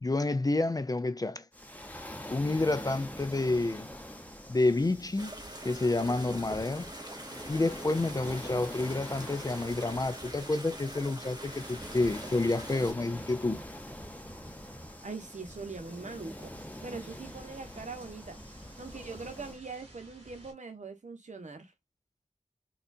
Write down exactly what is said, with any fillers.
yo en el día me tengo que echar un hidratante de, de Vichy que se llama Normadeo, y después me tengo que echar otro hidratante que se llama Hidramar. ¿Tú te acuerdas que ese lo usaste que, te, que, que olía feo? Me dijiste tú. Ay, sí, eso olía muy maluco. Pero eso sí pone la cara bonita. Aunque yo creo que a mí ya después de un tiempo me dejó de funcionar.